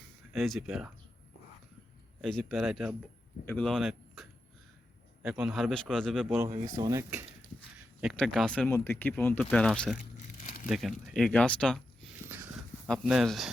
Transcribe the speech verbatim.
এই যে পেয়ারা, এই যে পেয়ারা, এটা এগুলো অনেক এখন হারভেস্ট করা যাবে, বড় হয়ে গেছে অনেক। একটা গাছের মধ্যে কি পর্যন্ত পেয়ারা আছে দেখেন। এই গাছটা আপনার